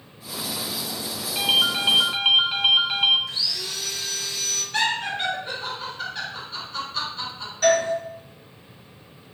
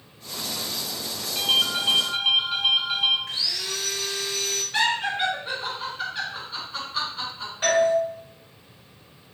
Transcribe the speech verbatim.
(no speech)